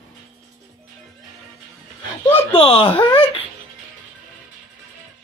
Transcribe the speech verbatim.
What the heck?